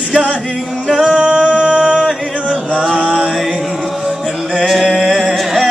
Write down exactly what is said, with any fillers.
Getting nigh the light.